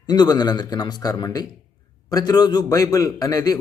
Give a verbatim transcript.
హిందూ బంధువులందరికీ నమస్కారం అండి. ప్రతిరోజు బైబిల్ అనేది